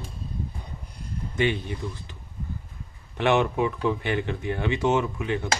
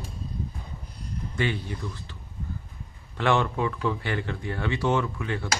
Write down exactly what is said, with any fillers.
देखिए दोस्तों, flower pot को भी फेल कर दिया। अभी तो और फूलेगा।